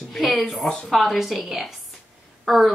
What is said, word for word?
his awesome. Father's Day gifts early.